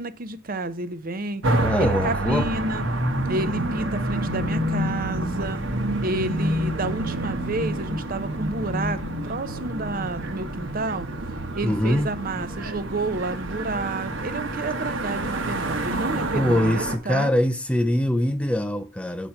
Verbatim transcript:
aqui de casa, ele vem, oh, ele capina, oh. ele pinta a frente da minha casa, ele, da última vez, a gente estava com um buraco próximo da, do meu quintal, ele uhum. fez a massa, jogou lá no buraco, ele é um quebra-galho, na verdade, ele não é perfeito. Pô, esse cara aí seria o ideal, cara.